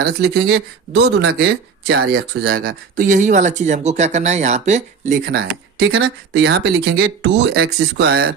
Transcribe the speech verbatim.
Minus लिखेंगे, दो दूना के चार एक्स हो जाएगा। तो यही वाला चीज हमको क्या करना है, यहाँ पे लिखना है, ठीक है ना। तो यहाँ पे लिखेंगे टू एक्स स्क्वायर